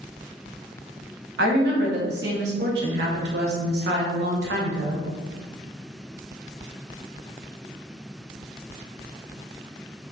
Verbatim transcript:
I remember that the same misfortune happened to us in this hive a long time ago.